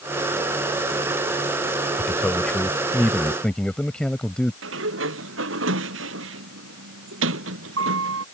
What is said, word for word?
To tell the truth, neither is thinking of the mechanical dude.